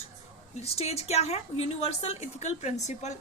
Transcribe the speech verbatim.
Stage क्या है? Universal ethical principal